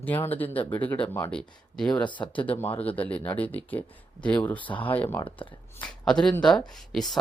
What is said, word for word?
ಜ್ಞಾನದಿಂದ ಬಿಡುಗಡೆ ಮಾಡಿ ದೇವರ ಸತ್ಯದ ಮಾರ್ಗದಲ್ಲಿ ನಡೆಯೋದಕ್ಕೆ ದೇವರು ಸಹಾಯ ಮಾಡ್ತಾರೆ. ಅದರಿಂದ ಈ